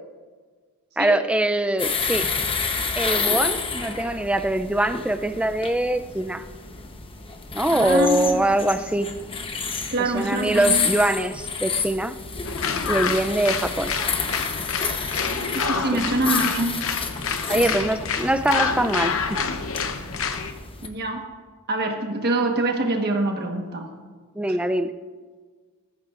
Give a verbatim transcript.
Claro, el... sí. El won, no tengo ni idea, pero el yuan creo que es la de China, ¿no? O algo así. Claro, son a mí los yuanes de China y el yen de Japón. Sí, sí, me suena mucho. Oye, pues no, no estamos tan mal. Ya. A ver, te, te voy a hacer yo a ti ahora una pregunta. Venga, dime.